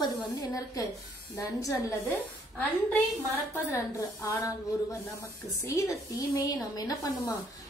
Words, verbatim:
வந்து என்ன இருக்கு? நன்று அல்லது அன்றை மறப்பது நன்று. ஆனால் ஒருவர் நமக்கு செய்த தீமையை நம்ம என்ன பண்ணுமா?